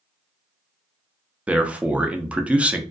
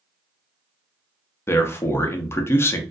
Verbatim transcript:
Therefore, in producing